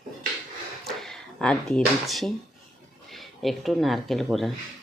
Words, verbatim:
আর দিয়ে দিচ্ছি একটু নারকেল কোড়া।